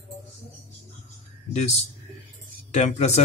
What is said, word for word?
this temperature